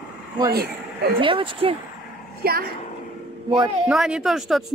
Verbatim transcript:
Вот, девочки. Я. Вот, но они тоже что-то